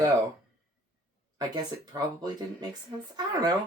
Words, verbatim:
So, I guess it probably didn't make sense. I don't know.